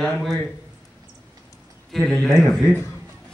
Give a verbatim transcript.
Thì đấy là phía